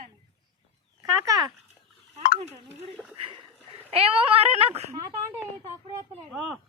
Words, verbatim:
కాకా ఏమో మారే నాకు